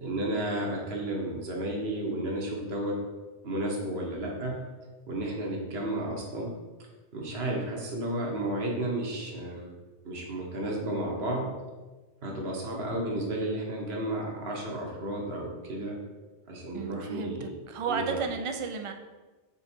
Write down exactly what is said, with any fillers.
إن أنا أكلّم زمايلي وإن أنا أشوف دوّة مناسبه والّا لأ، وإن إحنا نتجمّع أصلًا. مش عارف، حاسس اللي هو مواعيدنا مش مش متناسبة مع بعض، فهتبقى صعبة أوي بالنسبة لي اللي إحنا نجمّع عشر أفراد أو كده عشان إمم، نروح ن فهمتك. هو عادةً نجرّب. الناس اللي ما